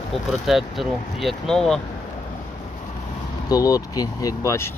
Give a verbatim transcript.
По протектору як нова. Колодки, як бачите,